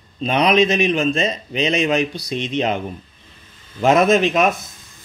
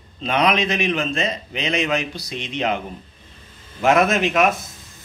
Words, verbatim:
நாளிதழில் வந்த வேலைவாய்ப்பு செய்தி ஆகும். வரத விகாஸ்